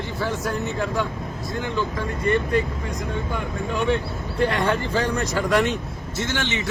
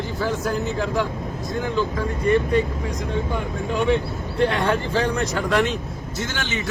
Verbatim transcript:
ਜੀ file sign ਨਹੀਂ ਕਰਦਾ ਜਿਹਦੇ ਨਾਲ ਲੋਕਾਂ ਦੀ ਜੇਬ ਤੇ ਇੱਕ ਪੈਸੇ ਦਾ ਵੀ ਭਾਰ ਪੈਂਦਾ ਹੋਵੇ, ਤੇ ਇਹੋ ਜਿਹੀ ਫਾਈਲ ਮੈਂ ਛੱਡਦਾ ਨਹੀਂ ਜਿਹਦੇ ਨਾਲ ਲੀਡਰ